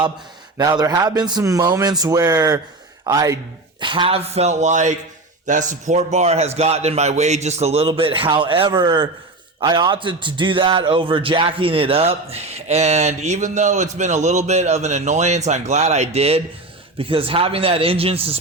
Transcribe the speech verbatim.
Now, there have been some moments where I have felt like that support bar has gotten in my way just a little bit. However, I opted to do that over jacking it up. And even though it's been a little bit of an annoyance, I'm glad I did, because having that engine suspension